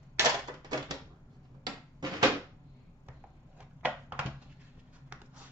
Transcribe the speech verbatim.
(no speech)